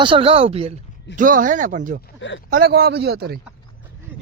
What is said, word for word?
અસલ ગાવ પીએલ જો હે ને પણ જો અરે કો આ બાજુ હતો રે